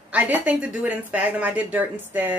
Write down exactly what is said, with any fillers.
I did think to do it in sphagnum. I did dirt instead.